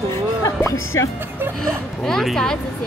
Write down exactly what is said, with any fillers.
好香。我小孩子写